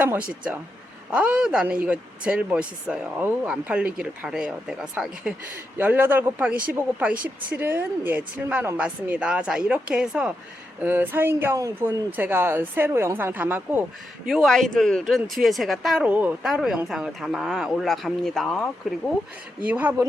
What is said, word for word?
다 멋있죠. 아, 나는 이거 제일 멋있어요. 어우, 안 팔리기를 바래요. 내가 사게. 열여덟 곱하기 십오 곱하기 십칠은 예, 칠만 원 맞습니다. 자, 이렇게 해서 어, 서인경 분 제가 새로 영상 담았고, 요 아이들은 뒤에 제가 따로 따로 영상을 담아 올라갑니다. 그리고 이 화분